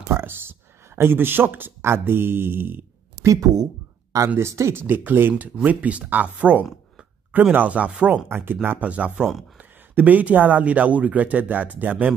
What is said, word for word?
pass. And you'll be shocked at the people and the state they claimed rapists are from, criminals are from, and kidnappers are from. The Miyetti Allah leader who regretted that their members